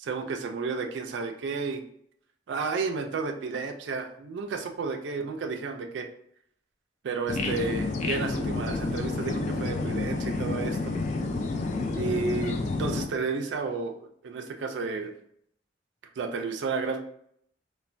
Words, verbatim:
según que se murió de quién sabe qué, y ahí inventó de epilepsia, nunca supo de qué, nunca dijeron de qué, pero este, ya en las últimas entrevistas dijo que fue de epilepsia y todo esto. Y entonces Televisa, o en este caso eh, la televisora gran,